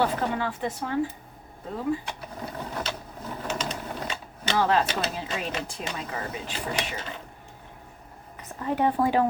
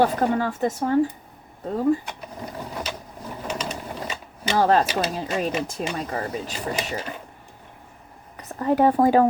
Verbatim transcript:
Stuff coming off this one. Boom. And all that's going right into my garbage for sure. Because I definitely don't